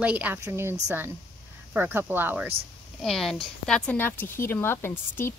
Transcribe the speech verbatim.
late afternoon sun for a couple hours. And that's enough to heat them up and steep